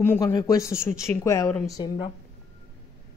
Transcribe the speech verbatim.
Comunque anche questo sui cinque euro mi sembra.